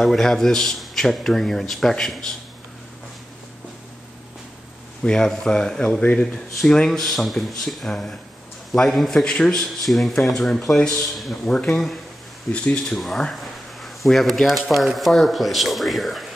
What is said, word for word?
I would have this checked during your inspections. We have uh, elevated ceilings, sunken uh, lighting fixtures, ceiling fans are in place and working, at least these two are. We have a gas-fired fireplace over here.